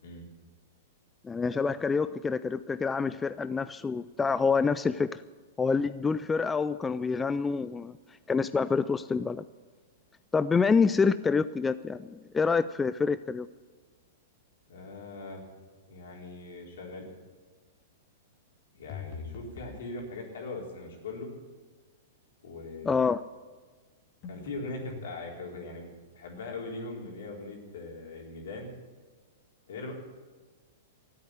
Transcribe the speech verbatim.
يعني هي شبه كاريوكي كده، كاريوكي كده عامل فرقة لنفسه بتاع، هو نفس الفكرة. هو اللي دول فرقة وكانوا بيغنوا، كان اسمها فرقة وسط البلد. طب بما اني سيرة كاريوكي جت، يعني ايه رأيك في فرقة كاريوكي؟ آه يعني شغال. يعني شوف، فيها في ليهم حاجات حلوة بس مش كله. وكان اه. في أغنية كده بتاع كانوا- يعني بحبها قوي ليهم، اللي هي أغنية آه، الميدان. غير